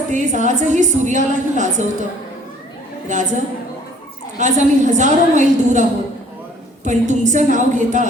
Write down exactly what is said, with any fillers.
तेज आजही सूर्यालाही लाजवतं. राजा, आज आम्ही हजारो मैल दूर आहोत, पण तुमचं नाव घेता